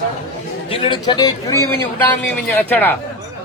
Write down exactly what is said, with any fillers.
जिलड़ छॾे चुरी वञ उॾामी वञ अछड़ा